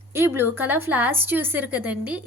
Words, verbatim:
ఈ blue colour flowers చూసారు కదండి,